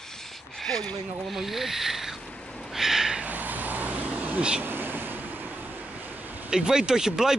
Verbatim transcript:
Spoiling allemaal hier. Dus ik weet dat je blij